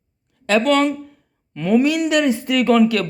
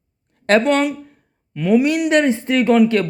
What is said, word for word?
এবং মুমিনদের স্ত্রীগণকে